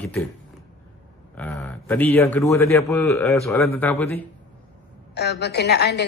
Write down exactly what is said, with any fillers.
kita. Uh, tadi yang kedua tadi apa uh, soalan tentang apa ni? Uh, berkenaan dengan